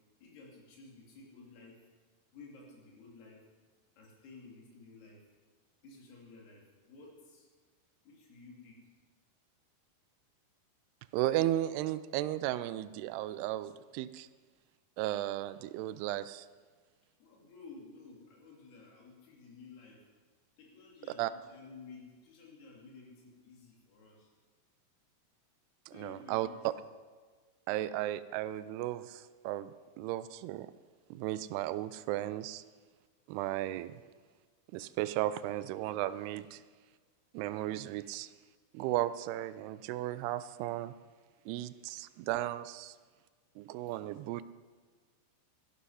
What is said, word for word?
If you have to choose between old life, going back to the old life, and staying in this new life, this social media life, what, which will you pick? Well, any any any time, any day, I would I would pick uh the old life. No, bro, no, I don't do that. I will pick the new life. Technology has Uh, actually made social media has made everything easy for us. But you no, I agree would. with me? I, I I would love I would love to meet my old friends, my the special friends, the ones I've made memories with. Go outside, enjoy, have fun, eat, dance, go on a boat.